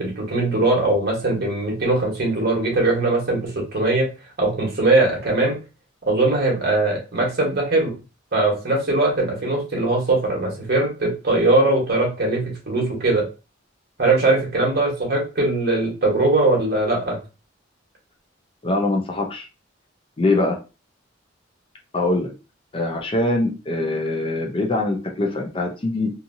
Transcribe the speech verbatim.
ب تلتمية دولار او مثلا ب ميتين وخمسين دولار، وجيت ابيعه هنا مثلا ب ستمية او خمسمية كمان، اظن هيبقى مكسب ده حلو. ففي نفس الوقت هيبقى في نقطة اللي هو السفر، انا سافرت بطيارة والطيارة اتكلفت فلوس وكده، فانا مش عارف الكلام ده يستحق ال- التجربة ولا لا. لا انا ما انصحكش. ليه بقى؟ هقول لك. آه، عشان آه، بعيد عن التكلفه، انت هتيجي